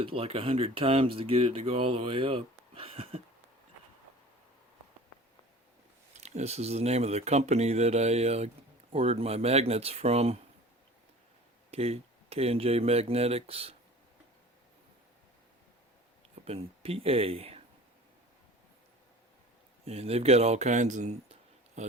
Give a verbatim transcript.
like a hundred times to get it to go all the way up. This is the name of the company that I uh, ordered my magnets from, K and J Magnetics, up in P A. And they've got all kinds of uh,